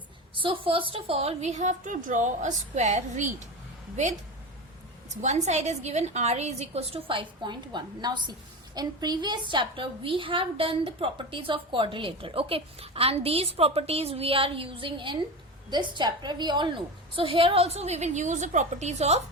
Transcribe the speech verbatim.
So first of all, we have to draw a square reed with one side is given R A is equals to five point one. Now see, in previous chapter we have done the properties of quadrilateral, okay, and these properties we are using in this chapter, we all know. So here also we will use the properties of